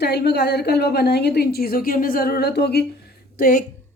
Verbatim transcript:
Style में गाजर का हलवा बनाएंगे तो इन चीज़ों की हमें ज़रूरत होगी। तो एक